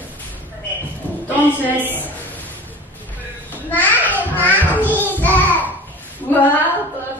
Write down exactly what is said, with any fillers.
Entonces... ¡Wow!